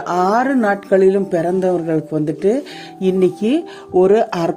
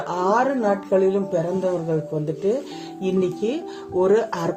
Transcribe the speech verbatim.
ஆறு நாட்களிலும் பிறந்தவர்களுக்கு வந்துட்டு இன்னைக்கு ஒரு